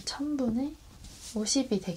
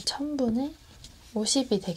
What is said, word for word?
천분의 오십이 되겠죠.